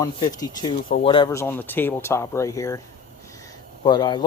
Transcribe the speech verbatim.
one fifty-two for whatever's on the tabletop right here. But I